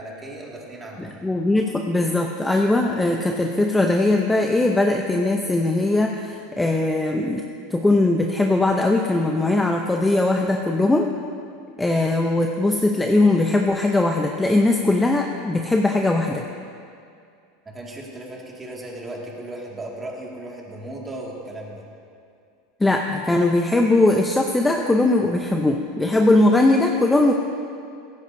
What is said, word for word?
ملكية وداخلين على الجنة. وبندخل بالظبط ايوه. آه، كانت الفتره دهيت بقى ايه، بدات الناس ان هي آه، تكون بتحب بعض قوي، كانوا مجموعين على قضيه واحده كلهم. آه، وتبص تلاقيهم بيحبوا حاجه واحده، تلاقي الناس كلها بتحب حاجه واحده. ما كانش في اختلافات كتيرة زي دلوقتي، كل واحد بقى برأيه وكل واحد بموضة والكلام ده. لا، كانوا بيحبوا الشخص ده كلهم يبقوا بيحبوه، بيحبوا المغني ده كلهم